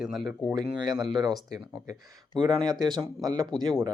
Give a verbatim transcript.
നല്ലൊരു cooling area നല്ലൊരു അവസ്ഥയാണ്. ഓക്കെ, വീടാണെങ്കിൽ അത്യാവശ്യം നല്ല പുതിയ വീടാണ്.